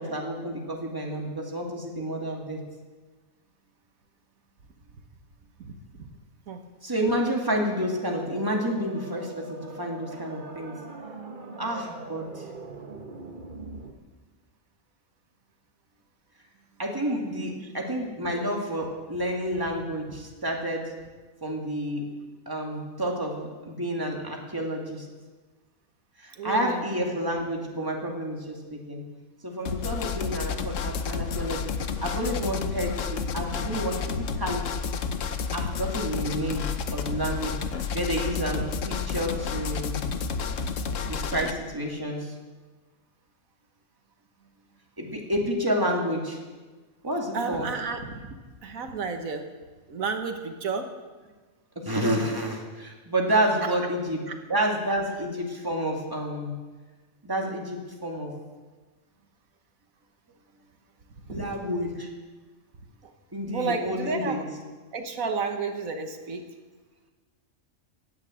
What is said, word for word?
Está com cup of coffee bag because you want to see the model of this. Hmm. So imagine finding those kind of things. Imagine being the first person to find those kind of things. Ah, God. I think the I think my love for learning language started from the um, thought of being an archaeologist. I have ear for language, but my problem is just speaking. So from the thought of being an archaeologist, I've always wanted to, I've always wanted to be Cali. I've gotten the name of the language where they use a picture to describe situations. A, a picture language. What's it Um, called? I, I I have no idea. Language picture. But that's what Egypt. That's that's Egypt's form of um. That's Egypt's form of language in But the like, do old they have days. extra languages that they speak?